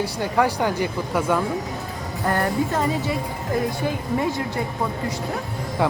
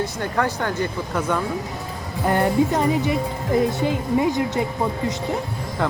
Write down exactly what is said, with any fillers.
İçinde kaç tane jackpot kazandın? Ee, bir tane jack, e, şey major jackpot düştü. Tamam.